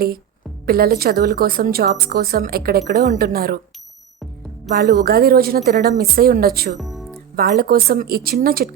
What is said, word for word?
పిల్లల చదువుల కోసం, జాబ్స్ కోసం ఎక్కడెక్కడో ఉంటున్నారు. వాళ్ళు ఉగాది రోజున తినడం మిస్ అయి ఉండొచ్చు. వాళ్ళ కోసం ఈ చిన్న చిట్కా